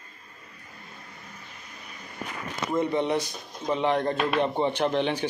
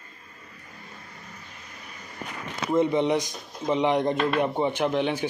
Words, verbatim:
twelve balance बल्ला आएगा, जो भी आपको अच्छा बैलेंस के